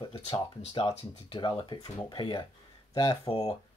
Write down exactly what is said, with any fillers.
at the top and starting to develop it from up here. Therefore,